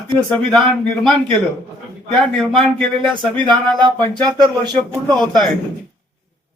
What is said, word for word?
भारतीय संविधान निर्माण केलं, त्या निर्माण केलेल्या संविधानाला पंच्याहत्तर वर्ष पूर्ण होत आहेत.